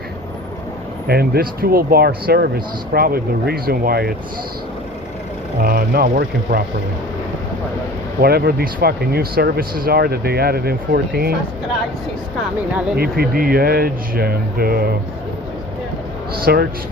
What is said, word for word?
And this toolbar service is probably the reason why it's uh, not working properly. Whatever these fucking new services are that they added in fourteen, E P D Edge and uh, Search